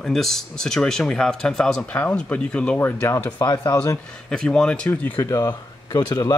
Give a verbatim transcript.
In this situation, we have ten thousand pounds, but you could lower it down to five thousand if you wanted to. You could uh, go to the left